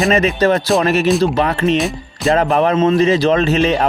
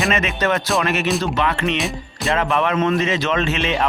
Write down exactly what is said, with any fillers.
এখানে দেখতে পাচ্ছ অনেকে কিন্তু বাঁক নিয়ে যারা বাবার মন্দিরে জল ঢেলে